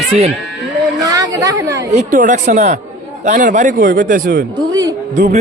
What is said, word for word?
scene না কে ডাকে না একটু ডাকছ না আয়নার বাড়ি কই কইতেছুন দুবরি দুবরি